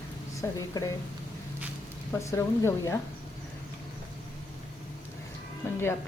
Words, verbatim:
सगळीकडे पसरवून घेऊया म्हणजे